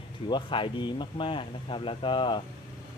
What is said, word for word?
ถือว่าขายดีมากๆนะครับแล้วก็